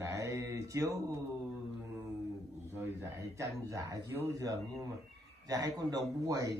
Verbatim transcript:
Giải chiếu rồi giải chăn, giải chiếu giường, nhưng mà giải con đầu buổi